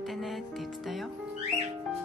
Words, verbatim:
ってねって言ってたよ。